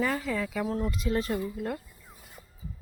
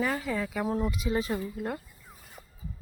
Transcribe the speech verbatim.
না হ্যাঁ কেমন উঠছিল ছবিগুলো।